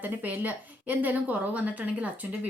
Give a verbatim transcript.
അതിന്റെ പേരിൽ എന്തെങ്കിലും കുറവ് വന്നിട്ടുണ്ടെങ്കിൽ അച്ഛൻ്റെ